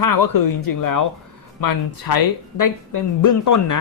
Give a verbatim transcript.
ภาพก็คือจริงๆแล้วมันใช้ได้เป็นเบื้องต้นนะ